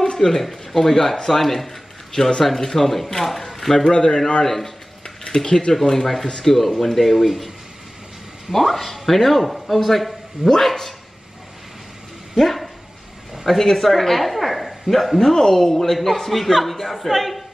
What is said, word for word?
What's going on? Oh my God, Simon. Do you know what Simon just told me? What? My brother in Ireland, the kids are going back to school one day a week. What? I know. I was like, what? Yeah. I think it's starting Forever. like... No, no, like next week or the week after. Like